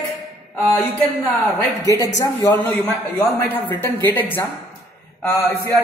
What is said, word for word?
uh, you can uh, write GATE exam. You all know you might you all might have written GATE exam. Uh, if you are